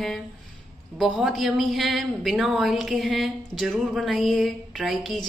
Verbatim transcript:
हैं, बहुत यमी हैं, बिना ऑयल के हैं। जरूर बनाइए, ट्राई कीजिए।